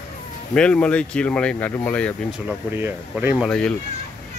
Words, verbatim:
மேல்மலை கீழ்மலை நடுமலை அப்படின்னு சொல்லக்கூடிய கொடைமலையில்